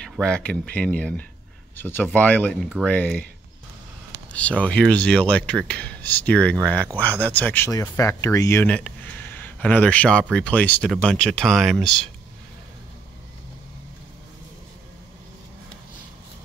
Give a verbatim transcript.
rack and pinion. So it's a violet and gray. So here's the electric steering rack. Wow, that's actually a factory unit. Another shop replaced it a bunch of times.